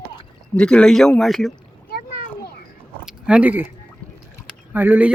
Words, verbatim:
દીકરી લઈ જાઉં માછલું? હા દીકરી માછલું લઈ જાઉં?